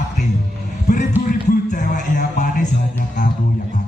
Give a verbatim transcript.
Beribu-ribu cewek yang manis hanya kamu yang